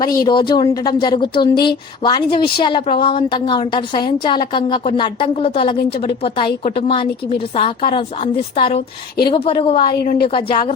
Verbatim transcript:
మరి ఈ రోజు ఉండటం జరుగుతుంది. వాణిజ్య విషయాల ప్రభావవంతంగా ఉంటారు. స్వయంచాలకంగా కొన్ని అడ్డంకులు తొలగించబడిపోతాయి. కుటుంబానికి మీరు సహకారం అందిస్తారు. ఇరుగు పొరుగు వారి నుండి ఒక జాగ్రత్త